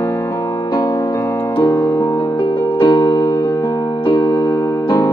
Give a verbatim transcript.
(no speech)